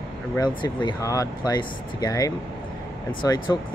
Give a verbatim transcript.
a relatively hard place to game, and so I took